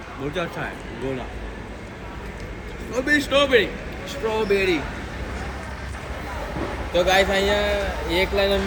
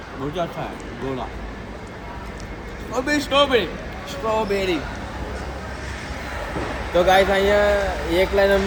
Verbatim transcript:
What y'all trying? Gola. Strawberry, strawberry. Strawberry. So guys, અહીંયા એક line